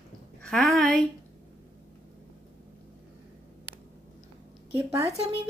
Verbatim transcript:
Hi. ¿Qué pasa, mi